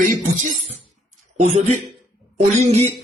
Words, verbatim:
pays putschiste. Aujourd'hui, Olingi